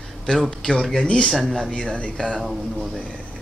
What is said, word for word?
pero que organizan la vida de cada uno de